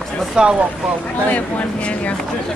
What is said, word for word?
The sidewalk. Only have one here, yeah.